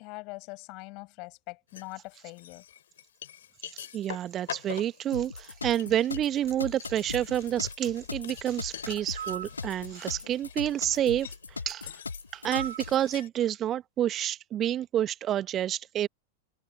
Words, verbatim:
care as a sign of respect, not a failure. Yeah, that's very true. And when we remove the pressure from the skin, it becomes peaceful and the skin feels safe. And because it is not pushed, being pushed or judged,